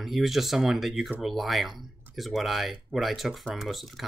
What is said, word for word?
He was just someone that you could rely on, is what I what I took from most of the